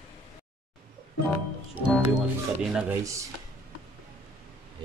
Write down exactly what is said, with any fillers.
So yung ating kadena guys.